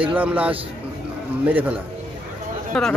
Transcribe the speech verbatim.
দেখলাম লাশ মেরে ফেলা।